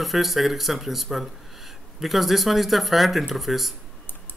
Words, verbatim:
interface segregation principle, because this one is the fat interface.